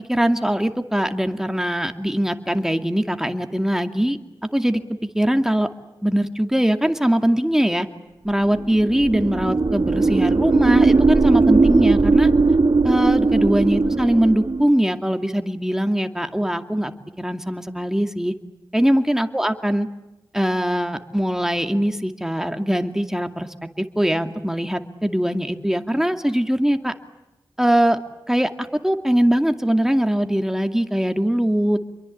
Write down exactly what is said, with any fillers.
Kepikiran soal itu, Kak, dan karena diingatkan kayak gini, Kakak ingetin lagi, aku jadi kepikiran kalau bener juga ya, kan sama pentingnya ya, merawat diri dan merawat kebersihan rumah itu kan sama pentingnya karena, eee, keduanya itu saling mendukung ya kalau bisa dibilang ya, Kak. Wah, aku nggak kepikiran sama sekali sih. Kayaknya mungkin aku akan, eee, mulai ini sih car ganti cara perspektifku ya untuk melihat keduanya itu ya. Karena sejujurnya, Kak, Eee, kayak aku tuh pengen banget sebenarnya ngerawat diri lagi kayak dulu,